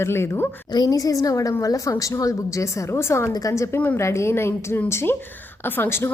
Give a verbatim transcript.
లేదు. Rainy season అవ్వడం వల్ల ఫంక్షన్ హాల్ బుక్ చేశారు. సో అందుకని చెప్పి మేము రెడీ అయిన ఇంటి నుంచి ఆ ఫంక్షన్